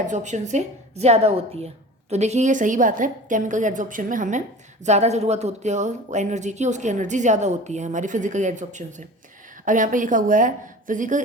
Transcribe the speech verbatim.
Absorption से ज़्यादा होती है। तो देखिए ये सही बात है, केमिकल एब्जॉर्प्शन में हमें ज़्यादा ज़रूरत होती है एनर्जी की, उसकी एनर्जी ज़्यादा होती है हमारी फिजिकल एब्जॉर्प्शन से। अब यहाँ पे लिखा हुआ है फिजिकल